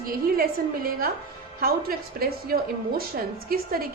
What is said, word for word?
यही लेसन मिलेगा, how to express your emotions, किस तरीके